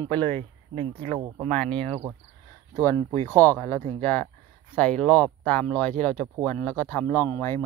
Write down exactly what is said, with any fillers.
ไปเลยหนึ่งกิโลประมาณนี้นะทุกคนส่วนปุ๋ยคอกอะเราถึงจะใส่รอบตามรอยที่เราจะพรวนแล้วก็ทำร่องไว้